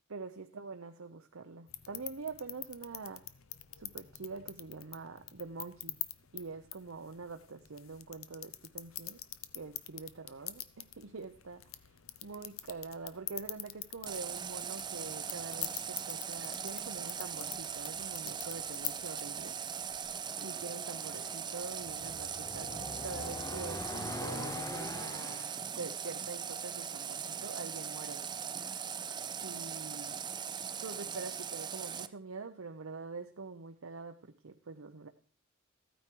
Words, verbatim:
Pero sí está buenazo buscarla. También vi apenas una super chida que se llama The Monkey y es como una adaptación de un cuento de Stephen King que escribe terror y está muy cagada porque se cuenta que es como de un mono que cada vez que toca tiene como un tamborcito, es un muñeco de peluche horrible y tiene un tamborcito y una maqueta cada vez que despierta y toca su tamborcito alguien muere y tú te esperas que te dé como mucho miedo pero en verdad es como muy cagada porque pues los